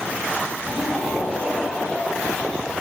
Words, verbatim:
(no speech)